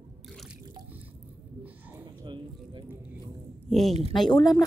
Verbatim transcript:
Yay, may ulam na